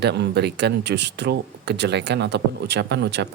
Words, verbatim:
tidak memberikan justru kejelekan ataupun ucapan-ucapan